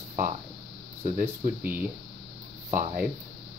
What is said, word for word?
five. So this would be five